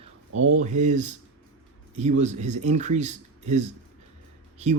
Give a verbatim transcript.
all his, he was, his increase, his, he